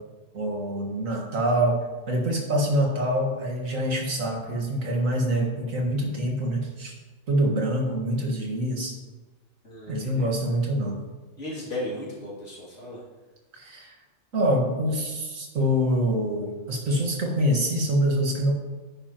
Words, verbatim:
ou no Natal. Mas depois que passa o Natal, aí já enche o saco, eles não querem mais, né? Porque é muito tempo, né? Tudo branco, muitos dias. Hum, Eles não entendeu? gostam muito, não. E eles bebem muito, igual o pessoal fala? Ó, os, o, as pessoas que eu conheci são pessoas que não